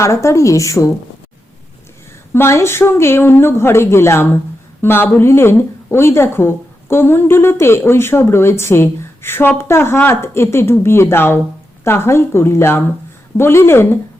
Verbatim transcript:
তাড়াতাড়ি এসো। মায়ের সঙ্গে অন্য ঘরে গেলাম। মা বলিলেন, ওই দেখো কোমণ্ডলুতে ওই সব রয়েছে, সবটা হাত এতে ডুবিয়ে দাও। তাহাই করিলাম। বলিলেন,